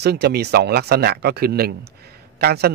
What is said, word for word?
ซึ่งจะมีสองลักษณะก็คือหนึ่งการเสนอ